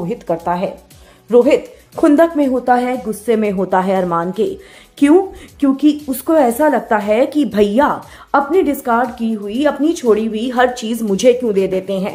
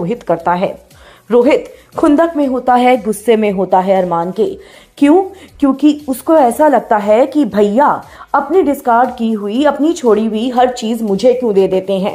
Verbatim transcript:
रोहित करता है। रोहित खुंदक में होता है, गुस्से में होता है अरमान के। क्यों? क्योंकि उसको ऐसा लगता है कि भैया अपनी डिस्कार्ड की हुई, अपनी छोड़ी हुई हर चीज मुझे क्यों दे देते हैं।